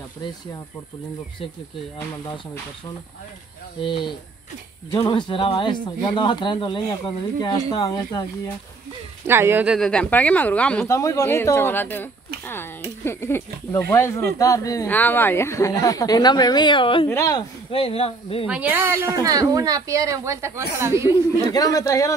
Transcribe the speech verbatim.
Aprecia por tu lindo obsequio que has mandado a mi persona. Eh, yo no me esperaba esto. Yo andaba trayendo leña cuando vi que ya estaban estas aquí ya. Ay, yo desde temprano que madrugamos. Pero está muy bonito. Ay. Lo puedes disfrutar, Vivi. Ah, vaya. Mira. En nombre mío. Mira, mira, mira. Mañana dale una, una piedra envuelta con esa la Vivi. ¿Por qué no me trajeron?